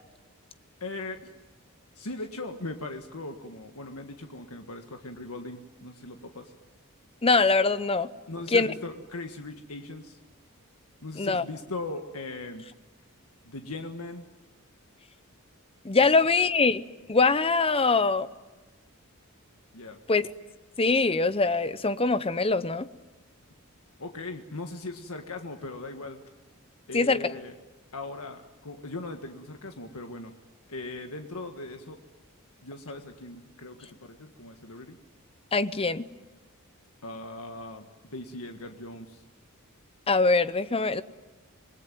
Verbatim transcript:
Eh, sí, de hecho, me parezco como, bueno, me han dicho como que me parezco a Henry Golding, no sé si lo topas. No, la verdad no. No sé ¿Quién? si has visto Crazy Rich Asians. No sé no. si has visto eh, The Gentleman. ¡Ya lo vi! ¡Wow! Yeah. Pues sí, o sea, son como gemelos, ¿no? Ok, no sé si eso es sarcasmo, pero da igual. Sí, es eh, sarcasmo. Ahora, yo no detecto sarcasmo, pero bueno, eh, dentro de eso, ¿yo sabes a quién creo que te pareces como a Celebrity? ¿A quién? A uh, Daisy Edgar Jones. A ver, déjame...